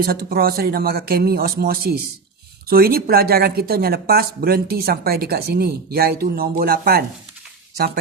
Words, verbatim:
Satu proses dinamakan chemiosmosis. So ini pelajaran kita yang lepas berhenti sampai dekat sini, iaitu nombor lapan. Sampai